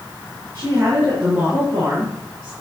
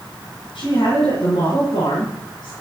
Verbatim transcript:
She had it at the model farm,